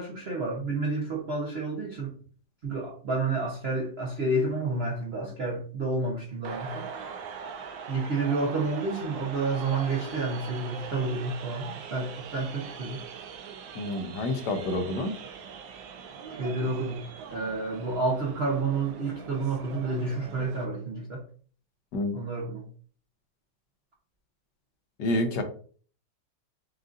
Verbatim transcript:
çok şey var. Bilmediğim çok fazla şey olduğu için. Çünkü ben hani asker asker eğitim almadım hayatımda. Askerde olmamıştım daha önce. Yepyeni bir ortam olduğu için orada zaman geçti yani. Şey, kitap okudum falan. Ben, ben çok okudum. Hmm, hangi kitapları okudun? Şeyleri okudum. Ee, bu Altered Carbon'un ilk kitabını okudum. Bir de Düşmüş Melekler var ikinci kitap. Hmm. Onları okudum. İyi ki.